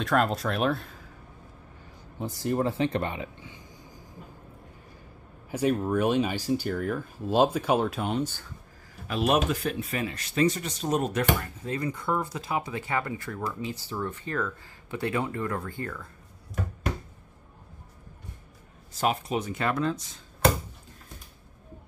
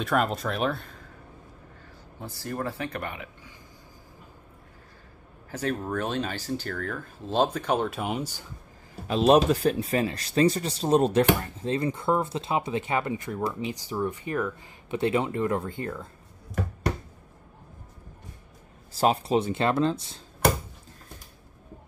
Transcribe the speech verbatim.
the travel trailer. Let's see what I think about it. Has a really nice interior. Love the color tones. I love the fit and finish. Things are just a little different. They even curve the top of the cabinetry where it meets the roof here, but they don't do it over here. Soft closing cabinets.